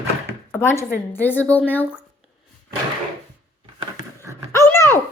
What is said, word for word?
a bunch of invisible milk. Oh no!